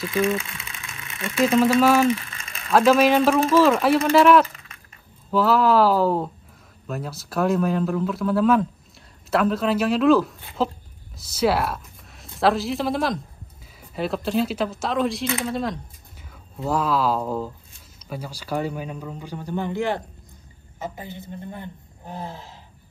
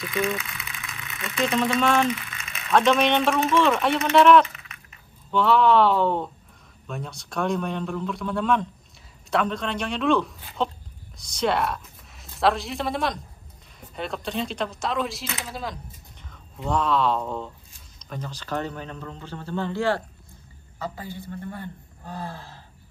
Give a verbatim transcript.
Tutup. Oke teman-teman, ada mainan berlumpur, ayo mendarat. Wow, banyak sekali mainan berlumpur teman-teman. Kita ambil keranjangnya dulu. Hop, siap. Taruh di sini teman-teman. Helikopternya kita taruh di sini teman-teman. Wow, banyak sekali mainan berlumpur teman-teman. Lihat, apa ini teman-teman? Wah,